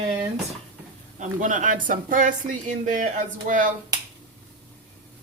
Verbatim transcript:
And I'm gonna add some parsley in there as well.